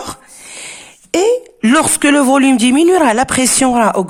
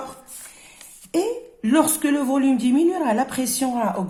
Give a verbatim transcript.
Et lorsque le volume diminuera, la pression augmentera.